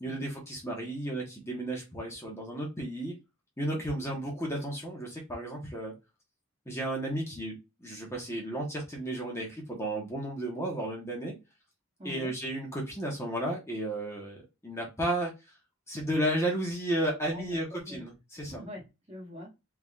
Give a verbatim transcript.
Il y en a des fois qui se marient, il y en a qui déménagent pour aller sur, dans un autre pays. Il y en a qui ont besoin beaucoup d'attention. Je sais que par exemple, euh, j'ai un ami qui, je passais l'entièreté de mes journées avec lui pendant un bon nombre de mois, voire même d'années. Et euh, j'ai eu une copine à ce moment-là, et euh, il n'a pas... C'est de la jalousie euh, amie-copine, c'est ça. Ouais, je vois.